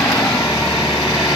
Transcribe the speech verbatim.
(no speech)